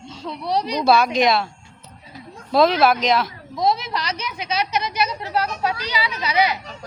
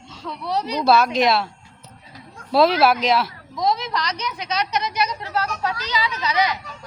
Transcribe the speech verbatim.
वो भी वो भाग गया वो भी भाग गया वो भी भाग गया शिकायत करने जाके फिर बाबू पति याद घर है।